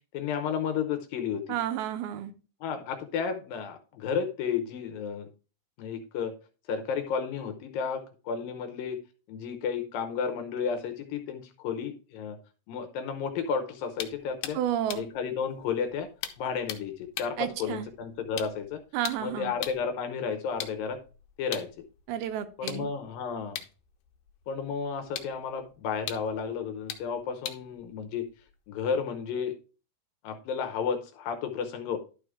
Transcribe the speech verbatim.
त्यांनी आम्हाला मदतच केली होती. हां, हां, हां. हां, आता त्या अ, घर ते जी अ, एक सरकारी कॉलनी होती. त्या कॉलनीमधली जी काही कामगार मंडळी असायची ती त्यांची खोली अ, म त्यांना मोठे क्वार्टर्स असायचे. त्यातल्या हो. एखादी दोन खोल्या त्या भाड्याने द्यायचे. चार पाच अच्छा. खोल्यांचं त्यांचं घर असायचं. हां, हां, मग ते हां. अर्ध्या घरात आम्ही राहायचो, अर्ध्या घरात ते राहायचे. अरे पण बापरे! मग हां. पण मग असं ते आम्हाला बाहेर राहावं लागलं होतं. तेव्हापासून म्हणजे घर म्हणजे आपल्याला हवंच हा तो प्रसंग